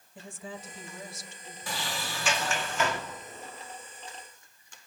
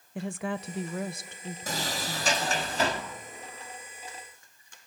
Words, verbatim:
It has got to be risked.